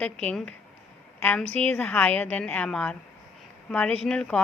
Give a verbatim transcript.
the king. M C is higher than M R. Marginal cost